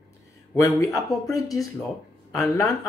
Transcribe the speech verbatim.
When we appropriate this law and learn